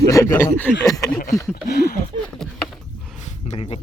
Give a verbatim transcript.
Lungkot